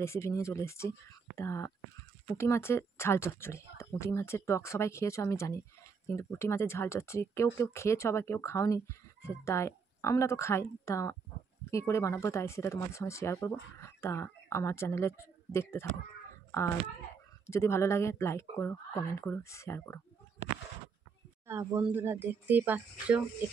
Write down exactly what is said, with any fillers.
Recipe নিয়ে চলে এসেছি। তা পুঁটি মাছের ঝাল চচ্চড়ি। তা পুঁটি মাছের টক সবাই খেয়েছো আমি জানি, কিন্তু পুঁটি মাছের ঝাল চচ্চড়ি কেউ কেউ খেয়েছো আবার কেউ খাওনি, সে তাই আমরা তো খাই। তা কী করে বানাবো তাই সেটা তোমাদের সঙ্গে শেয়ার করব। তা আমার চ্যানেলে দেখতে থাকো, আর যদি ভালো লাগে লাইক করো, কমেন্ট করো, শেয়ার করো। তা বন্ধুরা দেখতেই পাচ্ছ